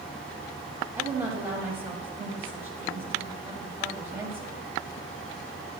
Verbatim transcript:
I will not allow myself to think of such things as my father's answer.